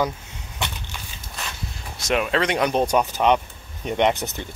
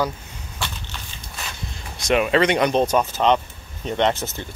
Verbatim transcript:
So everything unbolts off the top. You have access through the